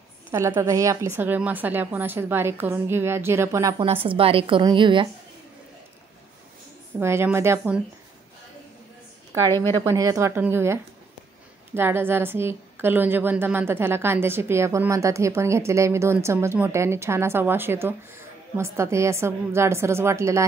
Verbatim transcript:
चला आता हे आपले सगळे मसाले आपण असेच बारीक करून घेऊया. जिरं पण आपण असंच बारीक करून घेऊया. ह्याच्यामध्ये आपण काळे मिरं पण ह्याच्यात वाटून घेऊया. जाड जरासं ही कलोंजे पण म्हणतात ह्याला, कांद्याची पिया पण म्हणतात. हे पण घेतलेलं आहे मी दोन चम्मच मोठे आणि छान असा वास येतो मस्त. हे असं जाडसरच वाटलेलं आहे.